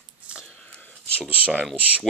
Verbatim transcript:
So the sign will swing.